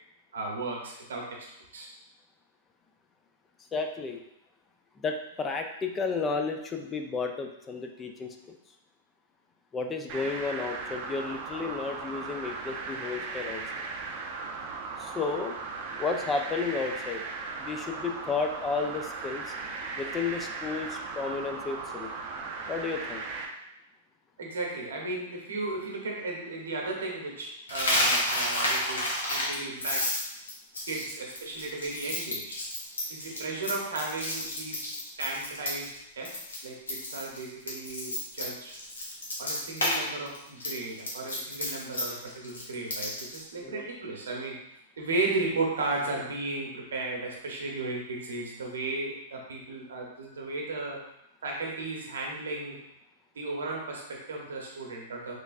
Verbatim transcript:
uh, works without textbooks. Exactly. That practical knowledge should be brought up from the teaching skills. What is going on outside? You're literally not using it just to hold care outside. So, what's happening outside? We should be taught all the skills within the school's prominence itself. What do you think? Exactly. I mean, if you if you look at, at, at the other thing which uh, uh, which is which really impacts kids, especially at a very young age, is the pressure of having these standardized tests. Like kids are basically judged for a single number of grade or a single number or a particular grade, right? Which is like Mhm. ridiculous. I mean, the way the report cards are being prepared, especially during kids' age, the way the people, uh, the, the way the faculty is handling the overall perspective of the student or the